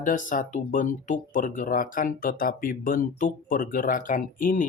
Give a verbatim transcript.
ada satu bentuk pergerakan, tetapi bentuk pergerakan ini